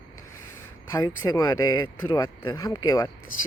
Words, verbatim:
다육생활에 들어왔던 함께 왔,